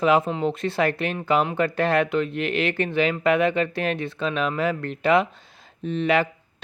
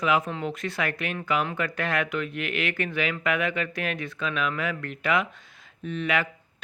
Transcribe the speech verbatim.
क्लाफामोक्सीसाइक्लिन काम करता है, तो ये एक एंजाइम पैदा करते हैं जिसका नाम है बीटा लैक्टम